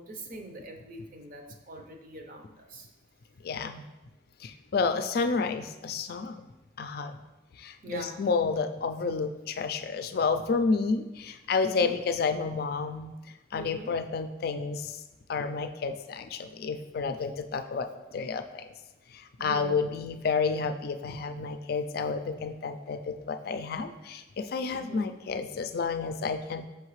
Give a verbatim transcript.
Noticing the everything that's already around us. Yeah. Well, a sunrise, a song, a hug, the Yeah. small that overlooked treasures. Well, for me, I would say because I'm a mom, uh, the Mm-hmm. important things are my kids actually, if we're not going to talk about the real things. I would Mm-hmm. be very happy if I have my kids. I would be contented with what I have. If I have my Mm-hmm. kids, as long as I can